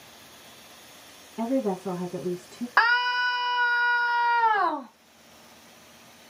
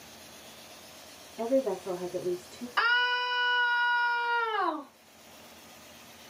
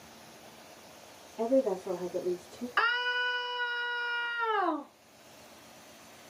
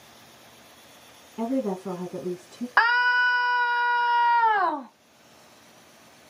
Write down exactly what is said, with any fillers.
Every vessel has at least two... Oh!